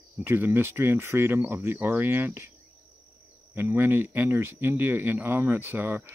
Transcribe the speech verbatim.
into the mystery and freedom of the Orient. And when he enters India in Amritsar,